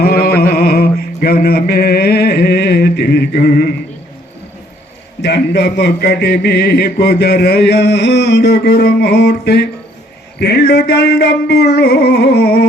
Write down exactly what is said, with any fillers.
గణమేతిల్కు దండమొక్కటి మీకు దరయాడు గురుమూర్తి రెండు దండంబులు